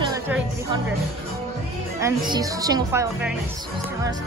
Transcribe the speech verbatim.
Another thirty-three hundred. And she's single file, very nice.